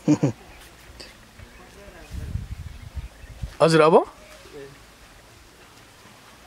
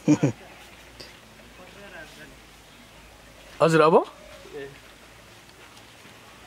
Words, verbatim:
हजुर अब